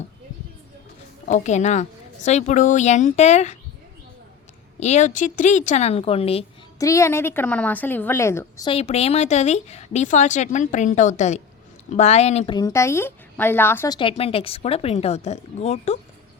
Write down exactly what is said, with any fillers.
ఓకేనా. సో ఇప్పుడు enter a వచ్చి త్రీ ఇచ్చాను అనుకోండి, త్రీ అనేది ఇక్కడ మనం అసలు ఇవ్వలేదు. సో ఇప్పుడు ఏమవుతుంది, డిఫాల్ట్ స్టేట్మెంట్ ప్రింట్ అవుతుంది, బాయ్ అని ప్రింట్ అయ్యి మళ్ళీ లాస్ట్లో స్టేట్మెంట్ ఎక్స్ కూడా ప్రింట్ అవుతుంది. Go to